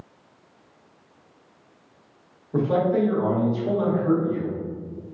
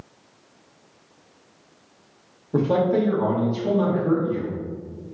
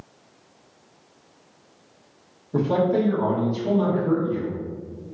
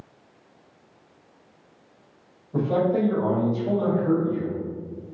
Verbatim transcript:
Reflect that your audience will not hurt you.